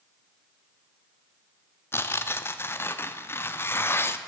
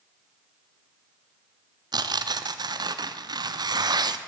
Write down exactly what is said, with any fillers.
(no speech)